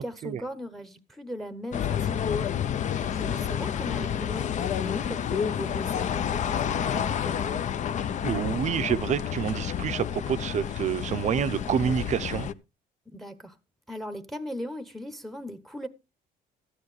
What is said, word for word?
car son corps ne réagit plus de la même façon. Ah ouais. Tu veux savoir comment les couleurs à la main captées des messages? Oui, j'aimerais que tu m'en dises plus à propos de cette, euh, ce moyen de communication. D'accord. Alors les caméléons utilisent souvent des couleurs